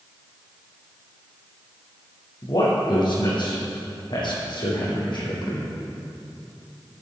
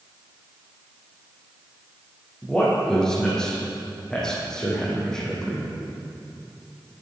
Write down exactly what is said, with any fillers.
What business? asked Sir Henry sharply.